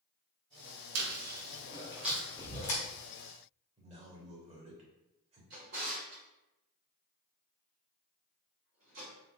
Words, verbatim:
Now you have heard it.